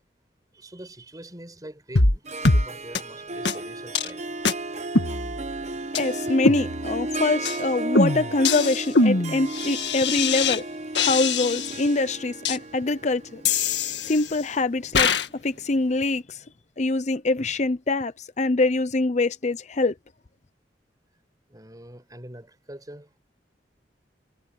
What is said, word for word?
So the situation is like grim, but there must be solutions, right? Yes, many. Uh, first, uh, water conservation at every, every level households, industries, and agriculture. Simple habits like uh, fixing leaks, using efficient taps, and reducing wastage help. Uh, and in agriculture,